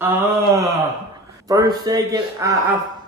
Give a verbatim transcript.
Ah, uh, first, second, I, I